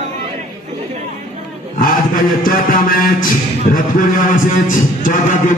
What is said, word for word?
आज का ये चौथा मैच रतपुरिया वर्सेस चौथा